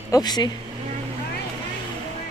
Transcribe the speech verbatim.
Oopsie.